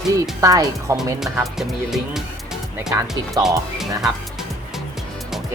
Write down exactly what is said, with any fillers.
ที่ใต้คอมเมนต์นะครับจะมีลิงก์ในการติดต่อนะครับ